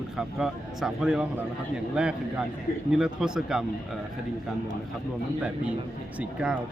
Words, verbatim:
ครับก็สามข้อเรียกร้องของเรานะครับอย่างแรกคือการนิรโทษกรรมคดีการเมืองนะครับรวมตั้งแต่ปีสี่สิบเก้า